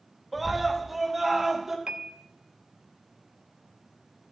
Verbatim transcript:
(no speech)